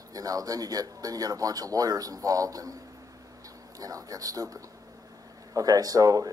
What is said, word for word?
you know, then you get then you get a bunch of lawyers involved, and you know, it gets stupid. Okay, so